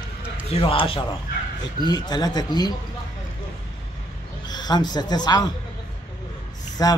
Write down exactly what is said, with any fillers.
صفر عشرة اتنين تلاتة اتنين خمسة تسعة سبعة